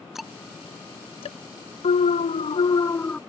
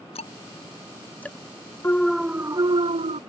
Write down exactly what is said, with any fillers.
(no speech)